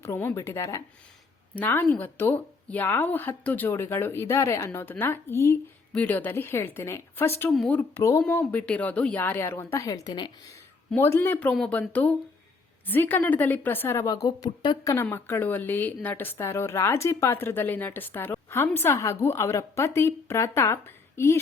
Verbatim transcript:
Promo ಬಿಟ್ಟಿದ್ದಾರೆ. ನಾನಿವತ್ತು ಯಾವ ಹತ್ತು ಜೋಡಿಗಳು ಇದ್ದಾರೆ ಅನ್ನೋದನ್ನ ಈ ವಿಡಿಯೋದಲ್ಲಿ ಹೇಳ್ತೀನಿ. ಫಸ್ಟ್ ಮೂರು ಪ್ರೋಮೋ ಬಿಟ್ಟಿರೋದು ಯಾರ್ಯಾರು ಅಂತ ಹೇಳ್ತೀನಿ. ಮೊದಲನೇ ಪ್ರೋಮೋ ಬಂತು ಜಿ ಕನ್ನಡದಲ್ಲಿ ಪ್ರಸಾರವಾಗೋ ಪುಟ್ಟಕ್ಕನ ಮಕ್ಕಳು ಅಲ್ಲಿ ನಟಿಸ್ತಾ ಇರೋ ರಾಜಿ ಪಾತ್ರದಲ್ಲಿ ನಟಿಸ್ತಾ ಇರೋ ಹಂಸ ಹಾಗೂ ಅವರ ಪತಿ ಪ್ರತಾಪ್ ಈ